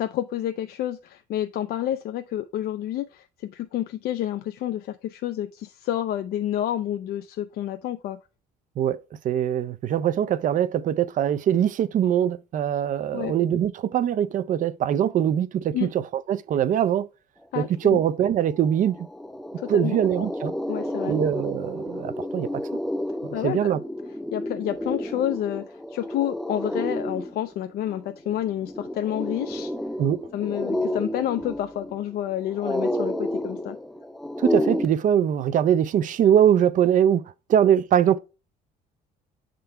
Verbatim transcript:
t'a proposé quelque chose, mais tu en parlais, c'est vrai qu'aujourd'hui, c'est plus compliqué, j'ai l'impression, de faire quelque chose, qui sort, heu, des normes ou de ce qu'on attend, quoi. Ouais, c'est j'ai l'impression qu'internet a peut-être a essayé de lisser tout le monde. Heu, Ouais. on est devenu trop américain peut-être. Par exemple, on oublie toute la Mmh. culture française qu'on avait avant. La Ah, culture mmh. européenne, elle a été oubliée du point de vue Totalement. américain Ouais, c'est vrai. et heu, ah pourtant il y a pas que ça. Bah, C'est ouais, bien bah, là. il y a plein il y a plein de choses, heu, surtout en vrai, en France, on a quand même un patrimoine et une histoire tellement riche, Mmh. ça me que ça me peine un peu parfois quand je vois les gens la mettre sur le côté comme ça. Tout à fait, puis des fois, vous regardez des films chinois ou japonais ou, tiens des par exemple